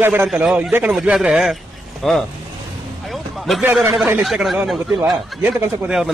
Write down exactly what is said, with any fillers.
ಬೇಡ ಅಂತಲೋ ಇದೇ ಕಣ ಮದ್ವೆ ಆದ್ರೆ ಹಾ ಮದ್ವೆ ಆದ್ರೆ ಹಣೆ ಬರ ಇಲ್ಲ ಇಷ್ಟ ಕಣೋ ನಂಗೆ ಗೊತ್ತಿಲ್ವಾ ಏನ್ ಕಳ್ಸಕ್ ಹೋದೆ ಅವ್ರನ್ನ